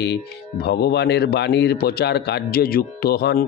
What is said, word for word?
ভগবানের বাণীর প্রচার কার্যে যুক্ত হন।